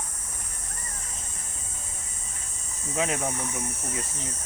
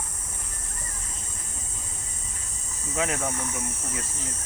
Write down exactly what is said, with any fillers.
중간에도 한 번 더 묶겠습니다.